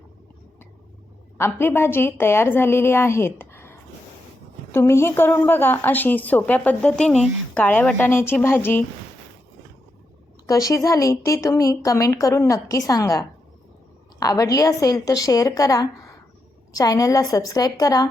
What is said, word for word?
आपली भाजी तयार झालेली आहेत. तुम्हीही करून बघा अशी सोप्या पद्धतीने काळ्या वाटाण्याची भाजी. कशी झाली ती तुम्ही कमेंट करून नक्की सांगा. आवडली असेल तर शेअर करा, चॅनलला सबस्क्राईब करा.